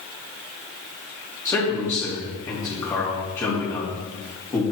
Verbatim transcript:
said Musa into Carl, jumping up.